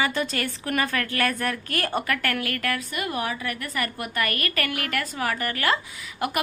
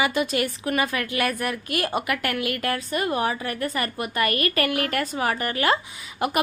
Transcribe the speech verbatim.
నాతో చేసుకున్న ఫెర్టిలైజర్కి ఒక టెన్ లీటర్స్ వాటర్ అయితే సరిపోతాయి. టెన్ లీటర్స్ వాటర్లో ఒక